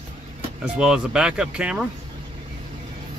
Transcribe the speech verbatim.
as well as a backup camera.